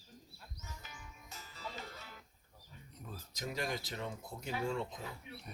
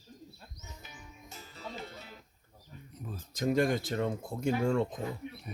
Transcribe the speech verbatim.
정자교처럼 고기 넣어놓고